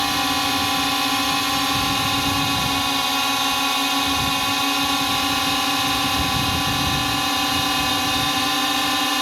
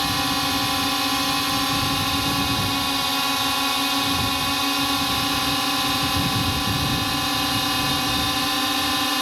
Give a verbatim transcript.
(no speech)